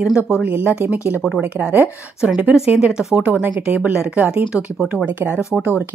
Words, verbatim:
இருந்த பொருள் எல்லாத்தையுமே கீழே போட்டு உடைக்கிறாரு. ஸோ ரெண்டு பேரும் சேர்ந்து எடுத்த ஃபோட்டோ வந்து அங்கே டேபிளில் இருக்குது, அதையும் தூக்கி போட்டு உடைக்கிறாரு. ஃபோட்டோ ஒரு